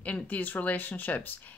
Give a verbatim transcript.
in these relationships.